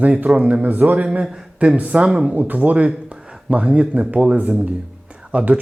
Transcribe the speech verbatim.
нейтронними зорями, тим самим утворюють магнітне поле Землі. А до